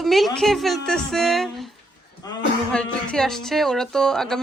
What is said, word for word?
Milk খেয়ে ফেলতেছে। ভাই তিথি আসছে, ওরা তো আগামী